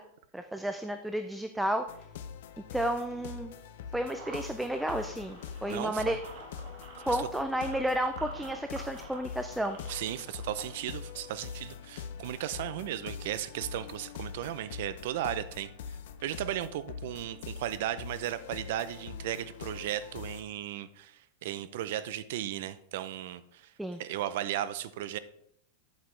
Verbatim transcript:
para fazer assinatura digital. Então, foi uma experiência bem legal, assim. Foi Não, uma maneira de contornar e melhorar um pouquinho essa questão de comunicação. Sim, faz total sentido, faz total sentido. Comunicação é ruim mesmo, é que essa questão que você comentou realmente, é, toda a área tem. Eu já trabalhei um pouco com, com qualidade, mas era qualidade de entrega de projeto em, em projetos de T I, né? Então, Sim. eu avaliava se o projeto